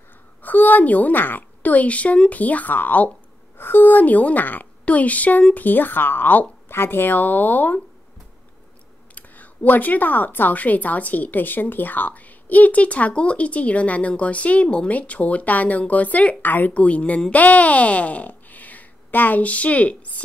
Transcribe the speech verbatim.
喝牛奶对身体好，喝牛奶对身体好。立てよ。我知道早睡早起对身体好。일찍 자고 일찍 일어나는 것이 몸에 좋다는 것을 알고 있는데, 但是